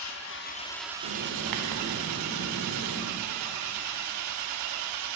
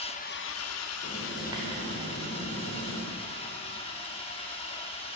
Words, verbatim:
(no speech)